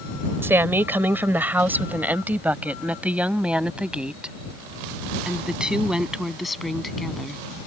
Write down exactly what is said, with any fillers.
Sammy coming from the house with an empty bucket met the young man at the gate, and the two went toward the spring together.